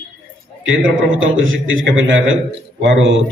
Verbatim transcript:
కేంద్ర ప్రభుత్వం దృష్టికి తీసుకువెళ్లారు వారు